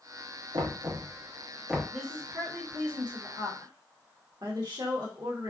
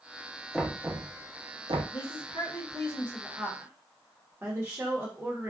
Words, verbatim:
This is partly pleasing to the eye, by the show of order